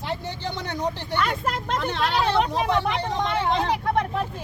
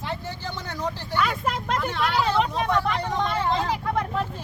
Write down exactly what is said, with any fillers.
સાહેબ ને કે મને નોટિસ થઈ આ સાહેબ બધી કરે રોટલામાં બાટો મારે મને ખબર પડતી